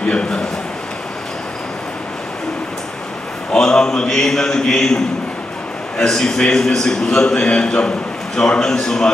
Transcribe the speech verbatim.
और हम again and again ऐसी फेज में से गुजरते हैं जब जॉर्डन